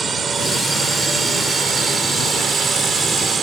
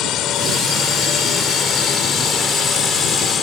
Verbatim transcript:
(no speech)